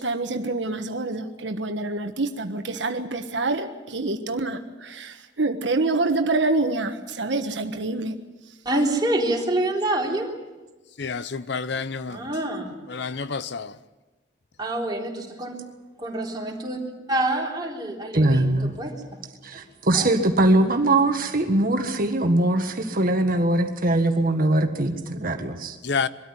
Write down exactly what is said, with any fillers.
Para mí es el premio más gordo que le pueden dar a un artista, porque es al empezar y toma, premio gordo para la niña, ¿sabes? O sea, increíble. ¿Ah, en serio? ¿Ya se le habían dado yo? Sí, hace un par de años, ah. el año pasado. Ah, bueno, entonces con, con razón estuve invitada al, al evento, pues. Por cierto, Paloma Murphy, Murphy o Murphy fue la ganadora este año como nueva artista, Carlos. Ya.